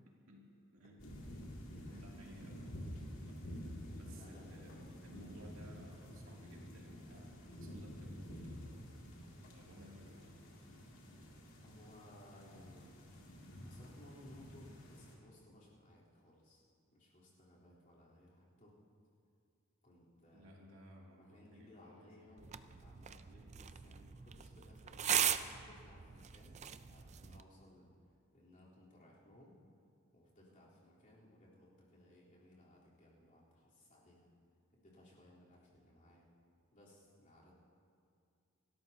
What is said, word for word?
مش وسط غابات ولا أي خطوط. كنت لا ده مكان موضوع كبير كبير عملية خالص. يعني كنت عمال ألف، بس يعني كنتش في الآخر فضلت قاعد في مكان عشان أوصل لإن أنا كنت رايح لهم. وفضلت قاعد في مكان، جت قطة كده إيه جميلة قعدت جنبي وقعدت أحسس عليها، اديتها شوية من الأكل اللي معايا بس قعدت